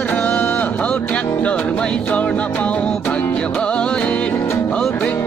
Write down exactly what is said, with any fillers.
हौ ट्र्याक्टरमै चढ्न पाऊँ भाग्य भए हौ